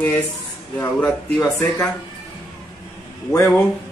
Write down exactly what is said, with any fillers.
Es levadura activa seca, huevo,